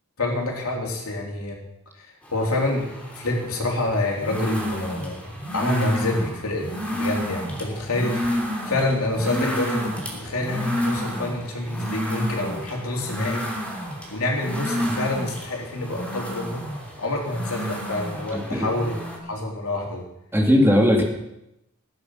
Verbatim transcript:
فعلًا عندك حق، بس يعني هو فعلًا فليك بصراحة يعني راجل عمل معجزات بالفرقة دي بجد يعني. أنت متخيل فعلًا أنا لو سألتك دلوقتي أنت متخيل إن إحنا نوصل final champions league ممكن أو حتى نُص النهائي ونعمل موسم فعلًا نستحق فيه نبقى أبطال أوروبا؟ عمرك ما هتصدق فعلًا اللي هو التحول اللي حصل مرة واحدة ده. اكيد هقول لك